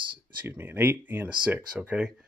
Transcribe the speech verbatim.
excuse me, an eight and a six, okay?